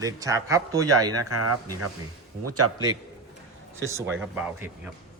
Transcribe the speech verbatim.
เหล็กฉากพับตัวใหญ่นะครับนี่ครับนี่หูจับเหล็กสวยๆครับบาวเทคครับ